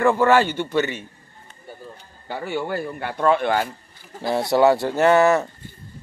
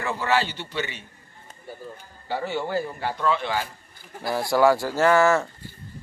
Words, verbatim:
Ora YouTuber iki. Karo ya wis wong gatrok ya kan. Nah, selanjutnya